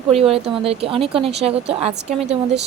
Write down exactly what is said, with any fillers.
পরিবারে তোমাদেরকে অনেক অনেক স্বাগত। আজকে আমি তোমাদের